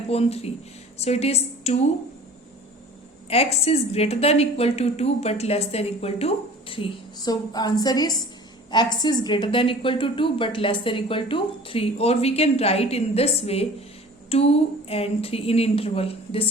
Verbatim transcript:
upon three. So it is two. X is greater than equal to two but less than equal to three. So answer is x is greater than equal to two but less than equal to three. Or we can write in this way, two and three in interval. This